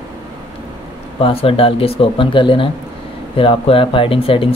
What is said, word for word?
Password डाल के इसको ओपन कर लेना है। फिर आपको ऐप हाइडिंग सेटिंग्स